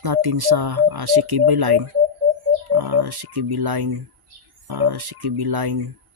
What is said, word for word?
natin sa uh, C K B line, uh, C K B line, uh, C K B line